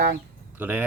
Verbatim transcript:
ตัวใด